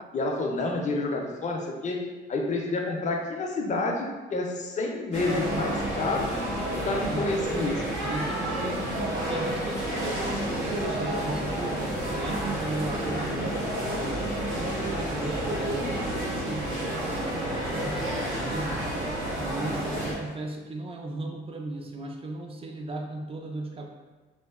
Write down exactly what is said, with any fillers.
E ela falou, não, é dinheiro jogado fora, não sei o quê. Aí preferia comprar aqui na cidade, que é cem vezes mais caro, para não conhecer isso. Que não é um ramo para mim, assim, eu acho que eu não sei lidar com toda a dor de cabeça